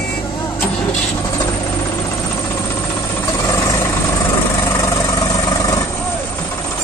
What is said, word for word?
(no speech)